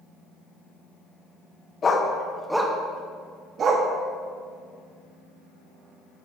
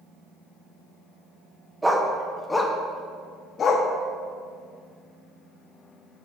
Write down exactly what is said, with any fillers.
(no speech)